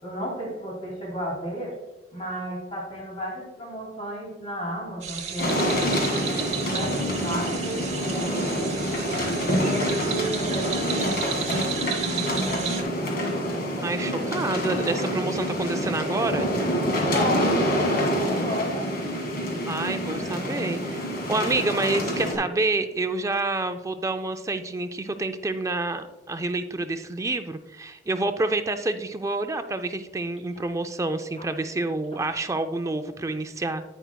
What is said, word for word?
Eu não sei se você chegou a ver, mas está tendo várias promoções na Amazon, que é Ai, chocada. Essa promoção tá acontecendo agora? Ai, bom saber. Ô, amiga, mas quer saber? Eu já vou dar uma saidinha aqui que eu tenho que terminar a releitura desse livro. Eu vou aproveitar essa dica e vou olhar para ver o que que tem em promoção, assim, para ver se eu acho algo novo para eu iniciar.